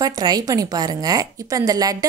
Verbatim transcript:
கண்டிப்பாக ட்ரை பண்ணி பாருங்கள். இப்போ இந்த லட்டை